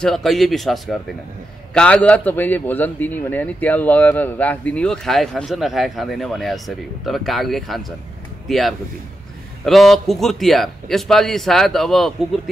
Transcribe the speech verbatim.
कहिले विश्वास गर्दैन। कागुवा तपाईले भोजन दिने भने अनि त्यहाँ लगेर राखिदिने हो, खाए खान्छ नखाए खाँदैन भने जसरी हो। तर कागले खान्छन् तिहारको दिन। र कुकुर तिहार यसपालि सायद अब कुकुर